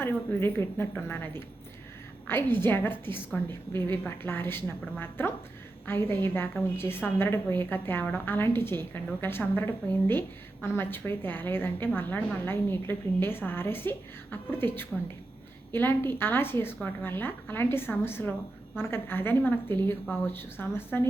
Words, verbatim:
మరి ఒక వీడియో పెట్టినట్టున్నాను. అది అవి జాగ్రత్త తీసుకోండి. బేబీ బట్టలు ఆరేసినప్పుడు మాత్రం ఐదు ఐదు దాకా ఉంచి సందడి పోయాక తేవడం అలాంటివి చేయకండి. ఒకవేళ సందడి పోయింది మనం మర్చిపోయి తేలేదంటే మళ్ళీ మళ్ళీ ఈ నీటిలో పిండేసి ఆరేసి అప్పుడు తెచ్చుకోండి. ఇలాంటి అలా చేసుకోవటం వల్ల అలాంటి సమస్యలు మనకు అదని మనకు తెలియకపోవచ్చు. సమస్య